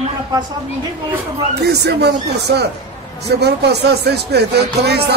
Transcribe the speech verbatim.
Semana passada ninguém falou sobre a... Que semana passada? Semana passada vocês perderam três a